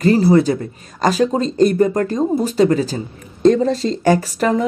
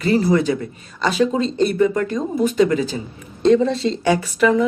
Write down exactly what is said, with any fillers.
Green হয়ে যাবে। আশা করি এই ব্যাপারটিও বুঝতে পেরেছেন। এবার আসি এক্সটার্নাল